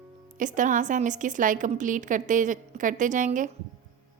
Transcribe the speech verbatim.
इस तरह से हम इसकी सिलाई कंप्लीट करते करते जाएंगे।